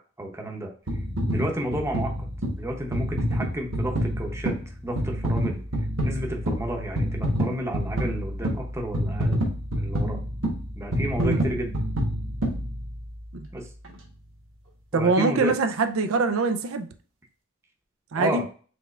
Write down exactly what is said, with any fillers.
او الكلام ده. دلوقتي الموضوع بقى معقد، دلوقتي انت ممكن تتحكم في ضغط الكاوتشات، ضغط الفرامل، نسبة الفرملة، يعني تبقى الفرامل على العجل اللي قدام اكتر ولا اقل من اللي ورا. بقى في مواضيع كتير جدا. بس طب بقى هو في ممكن موديل مثلا حد يقرر ان هو ينسحب عادي؟ اه